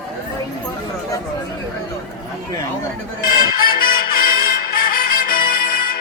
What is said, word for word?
அவங்க ரெண்டு பேரும்